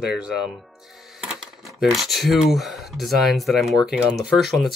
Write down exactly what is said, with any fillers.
There's um, there's two designs that I'm working on. The first one that's